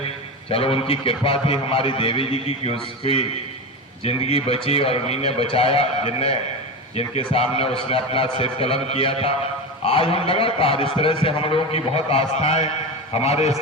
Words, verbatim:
चलो उनकी कृपा थी, हमारी देवी जी की, कि उसकी जिंदगी बची और उन्हीं ने बचाया, जिनने जिनके सामने उसने अपना सिर कलम किया था। आज हम लगातार इस तरह से हम लोगों की बहुत आस्थाएं हमारे